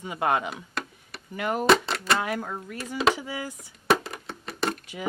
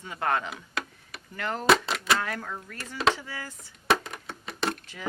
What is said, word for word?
in the bottom. No rhyme or reason to this. Just